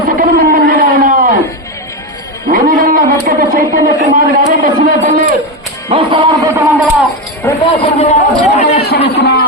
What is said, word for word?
వెనుగల్ల వెక్కట చైతన్య కుమార్ గారు దక్షిణపల్లి మండల ప్రకాశం జిల్లా